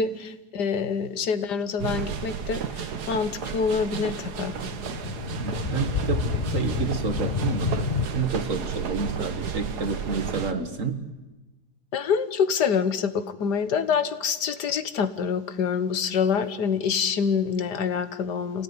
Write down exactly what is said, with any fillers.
e, şeyden rotadan gitmek de mantıklı olabilir tabii. Ben kitapla ilgili soracaktım ama bunu da sormuş olalım sadece. Kitap okumayı sever misin? Aha, çok seviyorum kitap okumayı da. Daha çok strateji kitapları okuyorum bu sıralar. Hani işimle alakalı olması